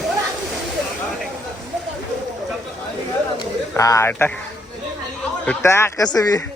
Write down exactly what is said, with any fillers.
हा टाक टाक कसं बी